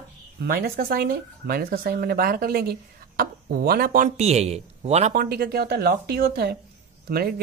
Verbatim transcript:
Minus का sign है, minus का साइन मैंने बाहर कर लेंगे। अब वन अपॉन टी है, ये वन अपॉन टी का क्या होता है, लॉग टी होता है, तो मैंने